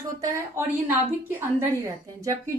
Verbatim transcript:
होता है और ये नाभिक के अंदर ही रहते हैं, जबकि